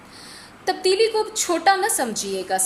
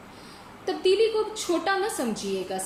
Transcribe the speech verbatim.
तब्दीली को छोटा न समझिएगा,